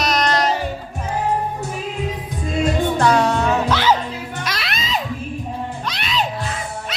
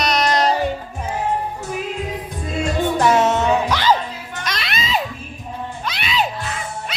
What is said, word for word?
Ay! Ay!